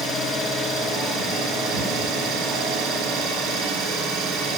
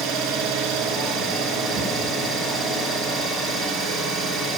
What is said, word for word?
(no speech)